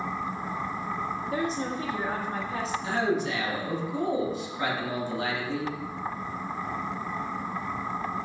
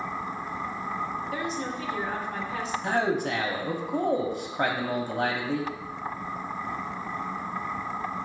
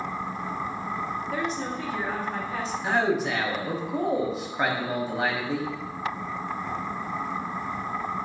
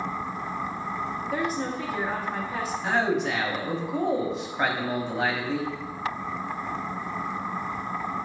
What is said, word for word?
There is no figure out of my passport. Oh, Tower, of course, cried the mole delightedly.